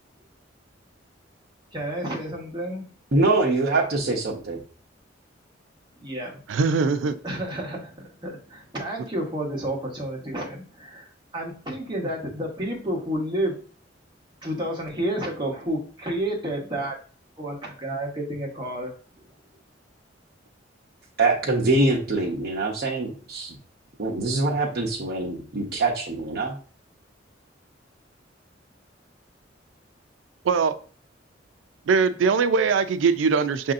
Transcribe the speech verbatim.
Can I say something? No, you have to say something. Yeah. Thank you for this opportunity, man. I'm thinking that the people who lived two thousand years ago, who created that one guy getting a call. Uh, conveniently, you know what I'm saying? Well, this is what happens when you catch them, you know? Well, dude, the only way I could get you to understand